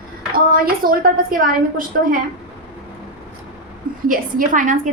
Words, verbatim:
ये soul purpose के बारे में कुछ तो है। यस yes, ये फाइनेंस के